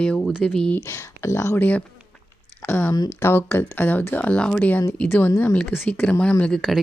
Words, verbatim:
உதவி அல்லாஹ்வுடைய தவக்கல், அதாவது அல்லாஹ்வுடைய அந்த இது வந்து நம்மளுக்கு சீக்கிரமாக நம்மளுக்கு கிடைக்கும்.